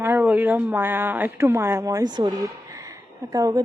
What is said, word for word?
আর ওইরকম মায়া, একটু মায়াময় শরীর, কাউকে